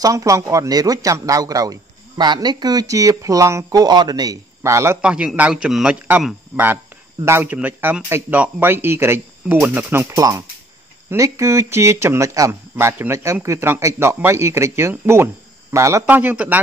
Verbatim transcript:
xong plong coordinate rút chăm đau rồi bạn này cứ chia plong coordinate bà lỡ to những đau chùm nói âm bạn đau chùm nói âm x đỏ bay y cái buồn nó không plong này cứ chia chùm nói âm bà chùm nói âm cứ tròn x đỏ bay y cái chướng buồn bà lỡ to những tự đau